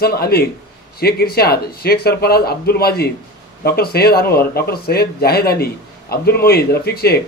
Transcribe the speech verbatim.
Hasan Ali, Shaikh Irshad, Shaikh Sarfaraz Abdul Majid, doctor Syed Anwar, doctor Syed Zahid Ali, Abdul Moid, Rafiq Shaikh,